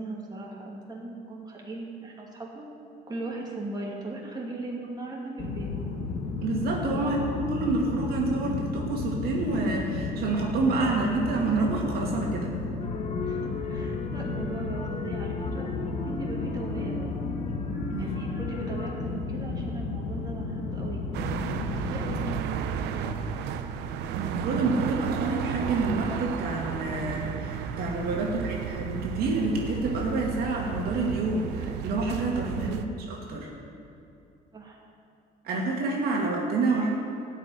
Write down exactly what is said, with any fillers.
أنا بصراحة مثلًا نكون خارجين إحنا وأصحابنا كل واحد في موبايله، طب إحنا خارجين ليه؟ ما نقعد في البيت. بالضبط، هو كُلّه من الخروجة نصوّر تيك توك وصورتين وعشان نحطّهم بقى على النت لمّا نروّح وخلاص على كده. لأ الموضوع بقى فظيع على فكرة، المفروض يبقى في توعية، يعني المفروض يبقى توعية أكتر من كده عشان الموضوع زاد عن حدّه أوي، المفروض أصلًا المفروض إن كل الأطفال تحجّم الوقت بتاع ال بتاع الموبايلات بتاعتها، كتير بالكتير تبقى ربع ساعة على مدار اليوم، اللي هو حاجة ترفيهية مش أكتر. صح. أنا فاكرة إحنا على وقتنا وإحنا